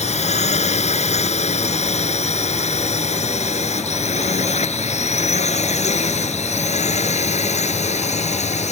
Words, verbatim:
(no speech)